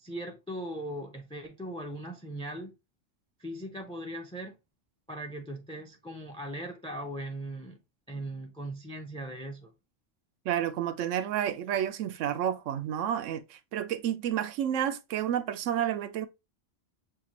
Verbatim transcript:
cierto efecto o alguna señal física podría ser para que tú estés como alerta o en, en conciencia de eso. Claro, como tener ra- rayos infrarrojos, ¿no? Eh, pero que, ¿y te imaginas que a una persona le meten